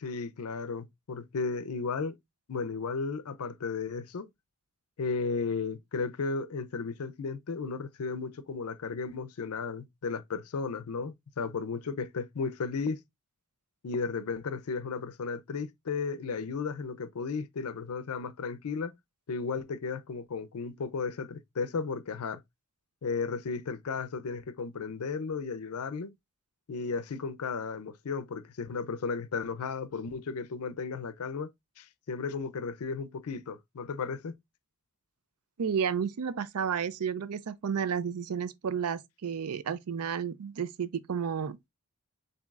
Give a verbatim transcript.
Sí, claro, porque igual, bueno, igual aparte de eso, eh, creo que en servicio al cliente uno recibe mucho como la carga emocional de las personas, ¿no? O sea, por mucho que estés muy feliz y de repente recibes una persona triste, le ayudas en lo que pudiste y la persona se va más tranquila, tú igual te quedas como con, con un poco de esa tristeza porque, ajá, eh, recibiste el caso, tienes que comprenderlo y ayudarle. Y así con cada emoción, porque si es una persona que está enojada, por mucho que tú mantengas la calma, siempre como que recibes un poquito, ¿no te parece? Sí, a mí sí me pasaba eso. Yo creo que esa fue una de las decisiones por las que al final decidí como